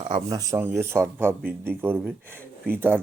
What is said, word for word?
আপনার সঙ্গে সদ্ভাব বৃদ্ধি করবে। পিতার